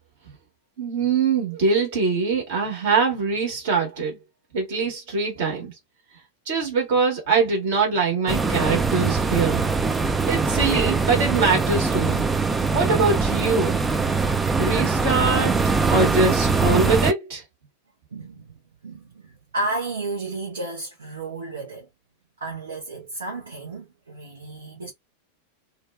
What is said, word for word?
Hmm, guilty. I have restarted at least three times just because I did not like my character's build. It's silly, but it matters to me. What about you? Restart or just roll with it? I usually just roll with it unless it's something really dis-